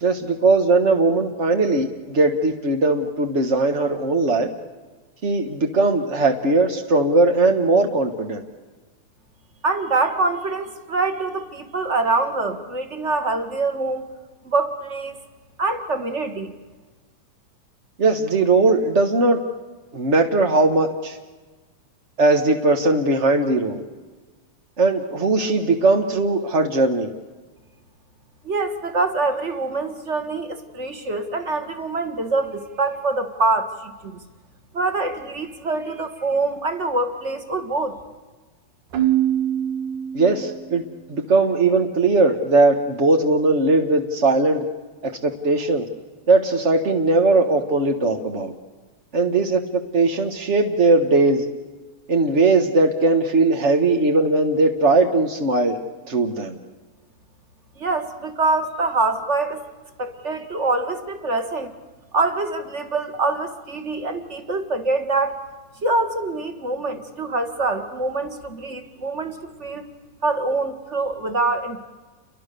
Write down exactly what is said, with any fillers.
Yes, because when a woman finally get the freedom to design her own life, she becomes happier, stronger, and more confident. And that confidence spread to the people around her, creating a healthier home, workplace, and community. Yes, the role does not matter how much as the person behind the role and who she become through her journey. Yes, because every woman's journey is precious and every woman deserves respect for the path she chooses, whether it leads her to the home and the workplace or both. Yes, it become even clear that both women live with silent expectations that society never openly talk about. And these expectations shape their days in ways that can feel heavy even when they try to smile through them. Yes, because the housewife is expected to always be present, always available, always steady, and people forget that she also needs moments to herself, moments to breathe, moments to feel her own through without